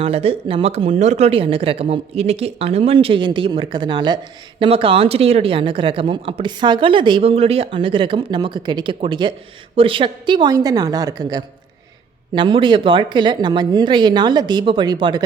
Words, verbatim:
அல்லது நமக்கு முன்னோர்களுடைய அனுகிரகமும் இன்றைக்கி அனுமன் ஜெயந்தியும் இருக்கிறதுனால நமக்கு ஆஞ்சநேயருடைய அனுகிரகமும் அப்படி சகல தெய்வங்களுடைய அனுகிரகம் நமக்கு கிடைக்கக்கூடிய ஒரு சக்தி வாய்ந்த நாளாக இருக்குங்க. நம்முடைய வாழ்க்கையில் நம்ம இன்றைய நாளில் தீப வழிபாடுகள்